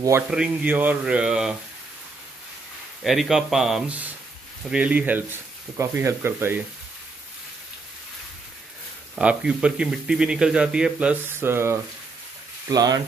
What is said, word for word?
watering your uh, Erica palms really helps. तो काफ़ी help करता है ये. आपकी ऊपर की मिट्टी भी निकल जाती है, प्लस प्लांट